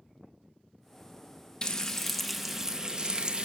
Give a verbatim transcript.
(no speech)